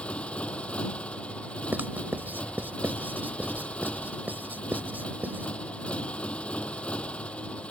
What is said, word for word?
(no speech)